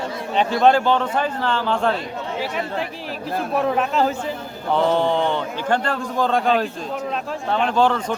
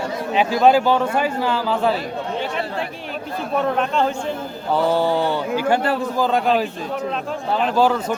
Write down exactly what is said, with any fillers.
একেবারে বড় সাইজ না মাঝারি? এখান থেকে কিছু বড় রাখা হয়েছে। ও, এখান থেকে কিছু বড় রাখা হয়েছে, তার মানে বড় ছোট